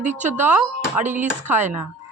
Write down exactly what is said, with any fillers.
দিচ্ছ দাও, আর ইলিশ খায় না।